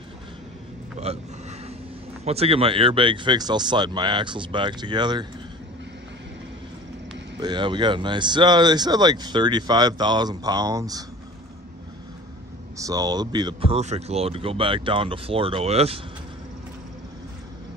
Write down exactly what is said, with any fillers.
But once I get my airbag fixed, I'll slide my axles back together. But yeah, we got a nice, uh, they said like thirty-five thousand pounds. So it'll be the perfect load to go back down to Florida with.